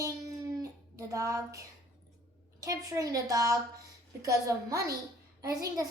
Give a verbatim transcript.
the dog, capturing the dog because of money, I think that's